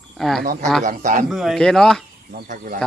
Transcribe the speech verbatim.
อ่านอนพักอยู่หลังศาลโอเคเนาะนอนพักอยู่หลัง